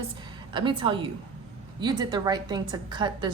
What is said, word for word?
Let me tell you, you did the right thing to cut this